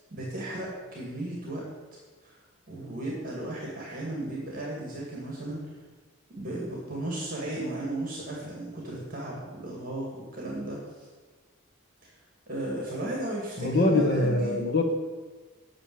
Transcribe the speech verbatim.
بتحرق كمية وقت، ويبقى الواحد أحيانا بيبقى قاعد يذاكر مثلا ب- ب- بنص عين وعين ونص قفل من كتر التعب والإرهاق والكلام ده. آه، فالواحد لما بيفتكر موضوع بقى ال- الأيام دي. موضوع